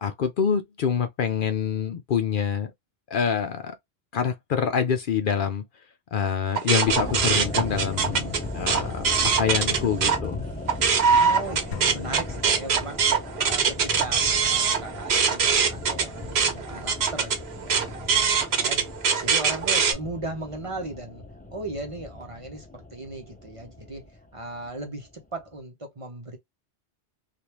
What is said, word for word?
Aku tuh cuma pengen punya, eee, karakter aja sih dalam, eee, yang bisa aku cerminkan dalam, eee, pakaianku gitu. Oh, menarik sih Kak ya memang, eee, ketika misalnya Kakak punya karakter gitu kan, jadi orang tuh mudah mengenali dan, "Oh iya nih orang ini seperti ini," gitu ya. Jadi, eee, lebih cepat untuk memberi